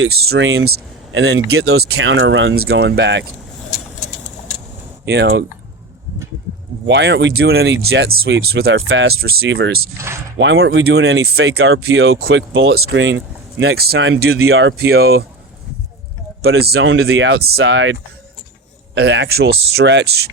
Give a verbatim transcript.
extremes and then get those counter runs going back. You know, why aren't we doing any jet sweeps with our fast receivers? Why weren't we doing any fake R P O, quick bullet screen? Next time, do the R P O, but a zone to the outside, an actual stretch.